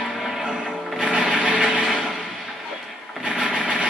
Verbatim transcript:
(no speech)